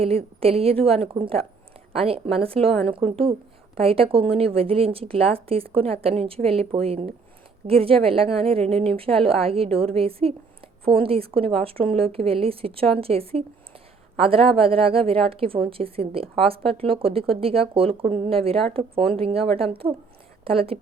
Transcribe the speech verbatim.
తెలి తెలియదు అనుకుంటా అని మనసులో అనుకుంటూ బయట కొంగుని వదిలించి గ్లాస్ తీసుకుని అక్కడి నుంచి వెళ్ళిపోయింది. గిరిజ వెళ్ళగానే రెండు నిమిషాలు ఆగి డోర్ వేసి ఫోన్ తీసుకుని వాష్రూమ్లోకి వెళ్ళి స్విచ్ ఆన్ చేసి అదరా బదరాగా విరాట్కి ఫోన్ చేసింది. హాస్పిటల్లో కొద్ది కొద్దిగా కోలుకుంటున్న విరాట్ ఫోన్ రింగ్ అవ్వడంతో తల తిప్పి